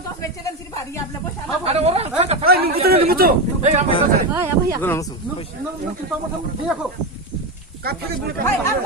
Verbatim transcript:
भैया